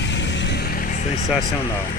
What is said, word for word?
Sensacional.